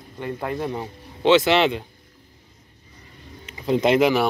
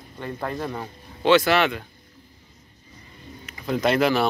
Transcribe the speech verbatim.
Eu falei, não tá ainda não. Oi, Sandra. Eu falei, não tá ainda não.